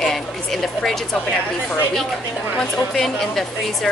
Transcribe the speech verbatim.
and because in the fridge it's open, I believe, for a week once open. In the freezer